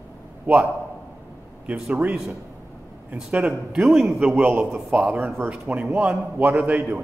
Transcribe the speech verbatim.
What? Gives the reason. Instead of doing the will of the Father in verse twenty-one, what are they doing?